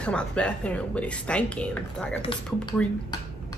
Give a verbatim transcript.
come out the bathroom, but it's stinking. So I got this Poo-Pourri